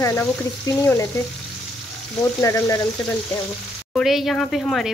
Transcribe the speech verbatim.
है ना वो क्रिस्पी नहीं होने थे, बहुत नरम नरम से बनते हैं वो। थोड़े यहाँ पे हमारे